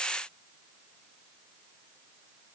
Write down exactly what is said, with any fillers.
(no speech)